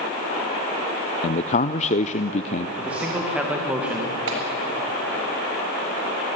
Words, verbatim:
And the conversation became a single cat-like motion.